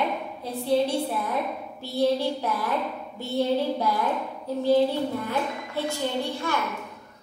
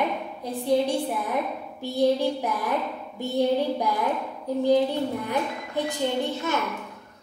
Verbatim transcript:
S A D sad, P A D pad, B A D bad, M A D mad, H A D had.